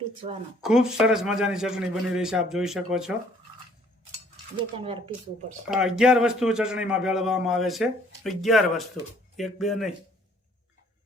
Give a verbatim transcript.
પીસવાનો. ખૂબ સરસ મજાની ચટણી બની રહી છે, આપ જોઈ શકો છો. બે ત્રણ વાર પીસવું પડશે. આ અગિયાર વસ્તુ ચટણીમાં ભેળવવામાં આવે છે. અગિયાર વસ્તુ, એક બે નહીં.